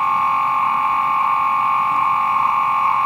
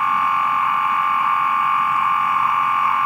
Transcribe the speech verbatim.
(no speech)